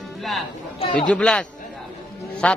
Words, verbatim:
tujuh belas.